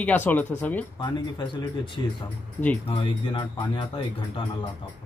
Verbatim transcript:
क्या सहूलत है सब? ये पानी की फैसिलिटी अच्छी है साहब जी। हाँ, एक दिन आठ पानी आता है, एक घंटा नल आता है।